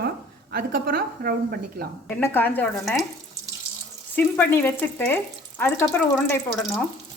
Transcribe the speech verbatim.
அதுக்கப்புறம் ரவுண்ட் பண்ணிக்கலாம். எண்ணெய் காஞ்ச உடனே சிம் பண்ணி வச்சுட்டு அதுக்கப்புறம் உருண்டை போடணும்.